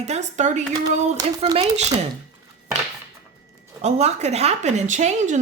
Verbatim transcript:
That's thirty year old information. A lot could happen and change in